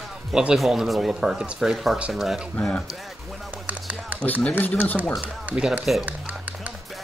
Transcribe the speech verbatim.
Lovely hole in the middle of the park. It's very Parks and Rec. Yeah. Listen, they're just doing some work. We got a pit.